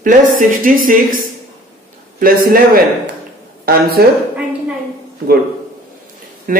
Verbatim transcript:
plus sixty-six plus eleven. Answer ninety-nine. Good.